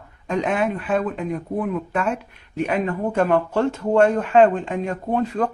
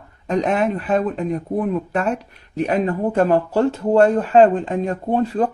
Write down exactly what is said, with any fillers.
الآن يحاول أن يكون مبتعد، لأنه كما قلت هو يحاول أن يكون في وقت